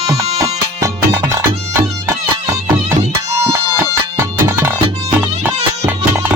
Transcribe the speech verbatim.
(no speech)